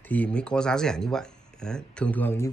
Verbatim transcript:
thì mới có giá rẻ như vậy. Đấy, thường thường như